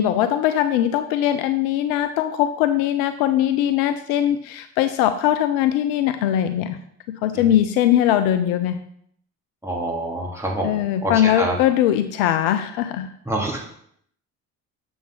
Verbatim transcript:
บอกว่าต้องไปทำอย่างงี้ ต้องไปเรียนอันนี้นะ ต้องคบคนนี้นะ คนนี้ดีนะ เส้นไปสอบเข้าทำงานที่นี่นะ อะไรอย่างเงี้ย คือเขาจะมีเส้นให้เราเดินเยอะไง อ๋อ ครับผเออ ม โอฟังแล้วเคครับ ก็ดูอิจฉา อ๋อ